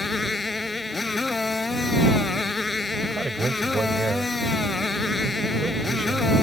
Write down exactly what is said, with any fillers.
Kind of glimpse of one here.